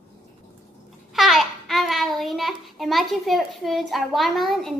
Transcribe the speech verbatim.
Hi, I'm Adelina, and my two favorite foods are watermelon and